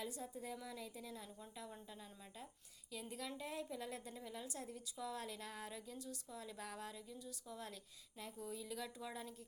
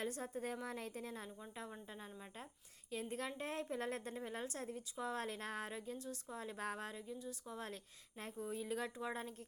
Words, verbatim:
కలిసి వస్తుందేమో అని అయితే నేను అనుకుంటా ఉంటాను అనమాట. ఎందుకంటే పిల్లలు ఇద్దరిని పిల్లలు చదివించుకోవాలి, నా ఆరోగ్యం చూసుకోవాలి, బావ ఆరోగ్యం చూసుకోవాలి, నాకు ఇల్లు కట్టుకోవడానికి